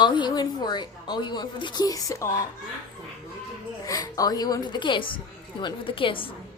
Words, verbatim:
Oh, he went for it. Oh, he went for the kiss. Oh, oh, he went for the kiss. He went for the kiss.